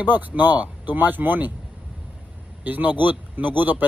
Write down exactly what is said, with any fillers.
Bucks? No, too much money. It's no good, no good operation.